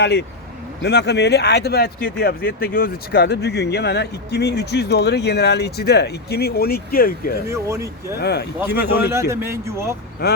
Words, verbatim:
Ali nima qilmaylik, aytib aytib ketyapmiz. Ertaga o'zi chiqadi. Bugunga mana ikki ming uch yuz dollar generali ichida ikki ming o'n ikki uka. ikki ming o'n ikki. Ha, ikki ming o'n ikki. Boshqa joylarda men guvoh.